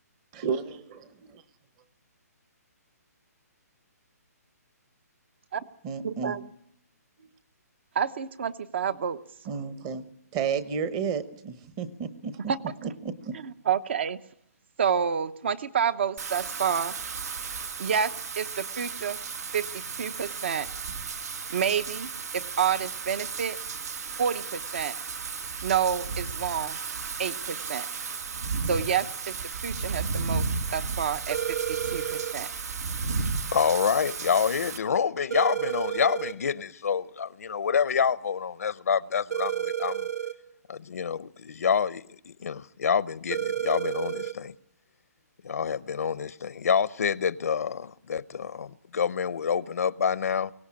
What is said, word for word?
Mm-mm. I see twenty-five votes. Okay. Tag, you're it. Okay, so twenty-five votes thus far. Yes, it's the future, fifty-two percent. Maybe, if artists benefit, forty percent. No, it's wrong, eight percent. So yes, it's the future has the most thus far at fifty-two percent. All right, y'all here. The room been y'all been on. Y'all been getting it. So uh, you know whatever y'all vote on, that's what I. That's what I'm with. I'm. Uh, you know, 'cause y'all. You know, y'all been getting it. Y'all been on this thing. Y'all have been on this thing. Y'all said that uh, that uh, government would open up by now.